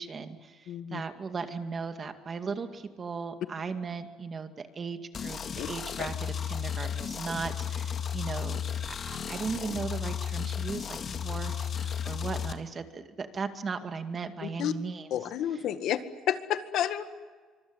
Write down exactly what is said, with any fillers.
Mhm. that will let him know that by little people, I meant, you know, the age group, the age bracket of kindergartners, not, you know, I don't even know the right term to use, like dwarf or whatnot. I said, "Th th that's not what I meant by any No, means." I don't think yeah. I don't